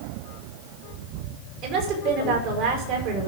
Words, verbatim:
It must have been about the last effort of